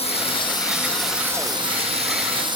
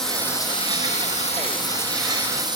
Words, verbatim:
(no speech)